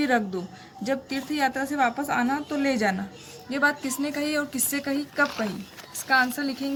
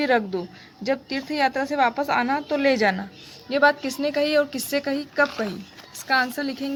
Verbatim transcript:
रख दो, जब तीर्थ यात्रा से वापस आना तो ले जाना। ये बात किसने कही और किससे कही, कब कही? इसका आंसर लिखेंगे।